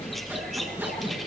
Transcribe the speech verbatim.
(no speech)